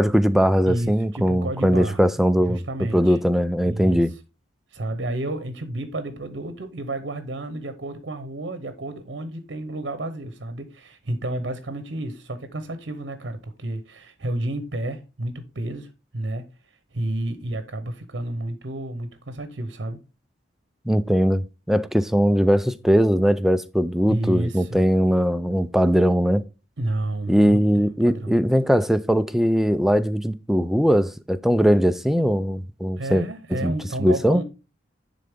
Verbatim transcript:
código de barras Isso, assim, tipo um com, com código a de barra. identificação do, do Justamente. produto, né? Eu entendi. Isso. Sabe? Aí eu, a gente bipa ali produto e vai guardando de acordo com a rua, de acordo onde tem lugar vazio, sabe? Então é basicamente isso. Só que é cansativo, né, cara? Porque é o dia em pé, muito peso, né? E, e acaba ficando muito, muito cansativo, sabe? Entendo. É porque são diversos pesos, né? Diversos produtos, não Isso. tem uma, um padrão, né? Não, E, não, não tem um e, e padrão. vem cá, você falou que lá é dividido por ruas, é tão grande assim o, o centro É, é de um, é um distribuição? galpão.